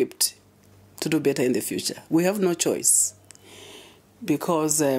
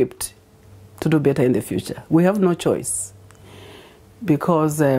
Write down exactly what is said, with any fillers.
to do better in the future. We have no choice because uh,